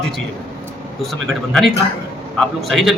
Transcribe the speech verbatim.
चीज है, उस समय गठबंधन ही था, आप लोग सही जगह